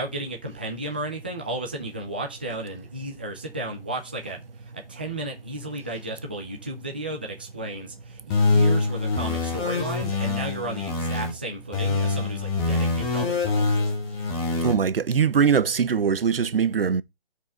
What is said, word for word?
without getting a compendium or anything, all of a sudden you can watch down and e or sit down, watch like a, a ten minute easily digestible YouTube video that explains years worth of comic storylines, and now you're on the exact same footing as someone who's like dedicated all the time. Oh my god, you bringing up Secret Wars, Lucius, maybe you're